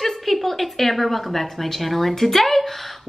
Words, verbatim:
Just people, it's Amber. Welcome back to my channel, and today